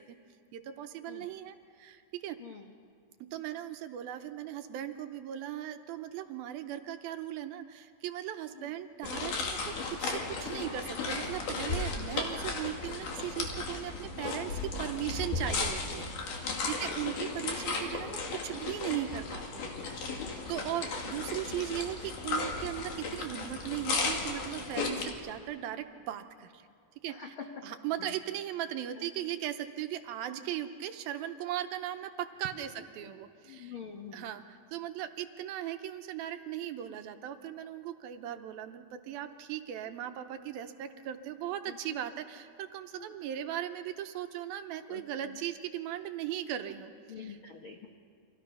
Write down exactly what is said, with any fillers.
थे, ये तो पॉसिबल हुँ, नहीं है, ठीक है? हुँ, तो मैंने उनसे बोला, फिर मैंने हस्बैंड को भी बोला। तो मतलब हमारे घर का क्या रूल है ना कि मतलब हस्बैंड डायरेक्ट मतलब खुद से कुछ नहीं कर सकते। मतलब पहले मैं उनसे बोलती हूँ ना किसी चीज़ को, तो उन्हें अपने पेरेंट्स की परमिशन चाहिए होती है, ठीक है? उनकी परमिशन के बिना वो कुछ भी नहीं कर पाते। तो और दूसरी चीज़ ये है कि उनके अंदर इतनी हिम्मत नहीं होती कि मतलब पेरेंट्स से जाकर डायरेक्ट बात कर लें, ठीक है? हाँ, मतलब इतनी हिम्मत नहीं होती कि ये कह सकती हूँ कि आज के युग के श्रवण कुमार का नाम मैं पक्का दे सकती हूँ वो। हुँ, हाँ, तो मतलब इतना है कि उनसे डायरेक्ट नहीं बोला जाता। और फिर मैंने उनको कई बार बोला, मैंने पति आप ठीक है, माँ-पापा की रिस्पेक्ट करते हो, बहुत अच्छी बात है, पर कम से कम मेरे बारे में भी तो सोचो ना, मैं कोई गलत चीज़ की डिमांड नहीं कर रही हूँ। नहीं कर रही हूँ।